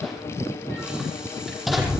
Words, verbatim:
(no speech)